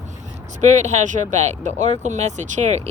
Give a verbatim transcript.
Spirit has your back. The oracle message here